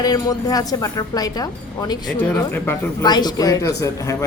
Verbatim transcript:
এর মধ্যে আছে বাটারফ্লাইটা অনেক সুন্দর বাইশ ক্যারেট আছে। হ্যাঁ